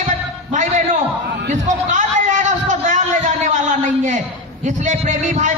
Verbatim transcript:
भाई बहनों, जिसको काल ले जाएगा उसको दयाल ले जाने वाला नहीं है। इसलिए प्रेमी भाई